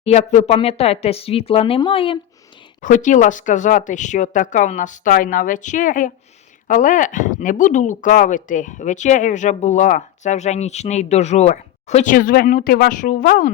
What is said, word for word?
Як ви пам'ятаєте, світла немає. Хотіла сказати, що така в нас тайна вечеря, але не буду лукавити. Вечеря вже була, це вже нічний дожор. Хочу звернути вашу увагу